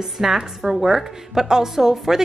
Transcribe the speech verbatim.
snacks for work, but also for the